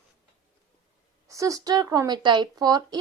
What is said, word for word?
sister chromatide for